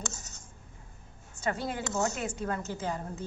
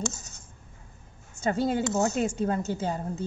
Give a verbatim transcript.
stuffing है जी बहुत tasty बन के तैयार होंगी